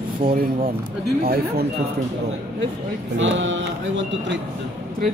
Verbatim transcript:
four in one. iPhone fifteen Pro. Yes, uh, I want to trade.